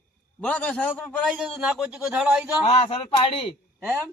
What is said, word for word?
બોલો તો શરત પર પડાઈ દો, ના કોઈ કોઈ ધાડો આવી દો. હા શરત પાડી એમ.